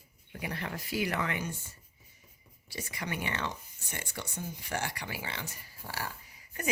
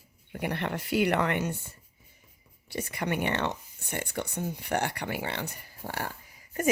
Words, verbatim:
We're going to have a few lines just coming out, so it's got some fur coming around like that.